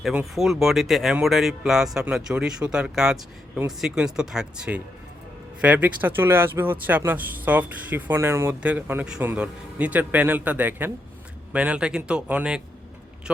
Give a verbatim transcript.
এবং ফুল বডিতে embroidery plus আপনার জরি সুতার কাজ এবং সিকোয়েন্স তো থাকছেই। ফ্যাব্রিক্সটা চলে আসবে হচ্ছে আপনার সফট শিফনের মধ্যে, অনেক সুন্দর। নিচের প্যানেলটা দেখেন, প্যানেলটা কিন্তু অনেক